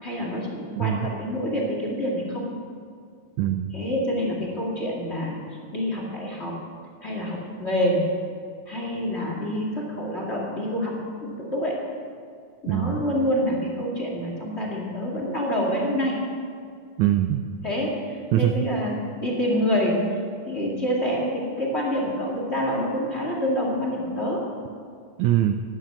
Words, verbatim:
hay là nó chỉ quan tâm đến mỗi việc đi kiếm tiền hay không. Ừm. Thế cho nên là cái câu chuyện mà đi học đại học, hay là học nghề, hay là đi xuất khẩu lao động, đi du học tự túc ấy, nó Ừm. luôn luôn là cái câu chuyện mà trong gia đình tớ vẫn đau đầu mấy năm nay. Ừm. Thế nên bây giờ đi tìm người thì chia sẻ thì cái quan điểm của cậu thực ra là nó cũng khá là tương đồng với quan điểm của tớ. Ừm.